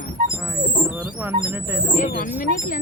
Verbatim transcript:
ఇంతవరకు one minute అయింది.